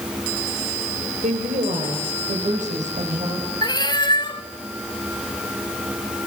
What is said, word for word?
They realized the verses of John.